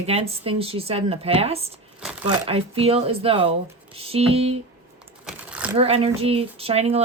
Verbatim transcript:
against things she said in the past, but I feel as though she, her energy, shining a